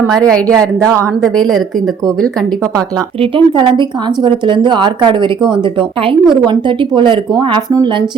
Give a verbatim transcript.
மாதிரி ஐடியா இருந்தா on the வேல இருக்கு இந்த கோவில், கண்டிப்பா பார்க்கலாம். ரிட்டர்ன் கிளம்பி காஞ்சிபுரத்துல இருந்து ஆற்காடு வரைக்கும் வந்துட்டோம். டைம் ஒரு ஒன் தேர்ட்டி போல இருக்கும். Afternoon lunch